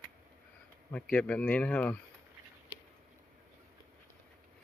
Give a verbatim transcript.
มาเก็บแบบนี้นะครับ